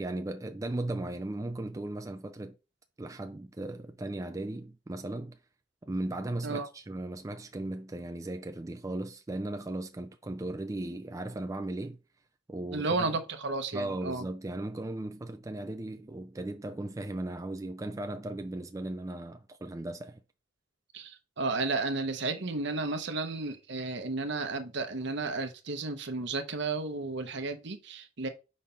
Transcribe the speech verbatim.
يعني ب- ده لمدة معينة، ممكن تقول مثلا فترة لحد تانية إعدادي مثلا. من بعدها ما اه. سمعتش ما سمعتش كلمة يعني ذاكر دي خالص، لأن أنا خلاص كنت كنت أوريدي عارف أنا بعمل إيه. اللي هو وطبعا نضجت خلاص اه يعني اه. بالظبط، يعني ممكن أقول من فترة تانية إعدادي وابتديت أكون فاهم أنا عاوز إيه، وكان فعلا التارجت بالنسبة لي إن أنا أدخل هندسة يعني. اه لا، انا اللي ساعدني ان انا مثلا آه، ان انا ابدا ان انا التزم في المذاكره والحاجات دي.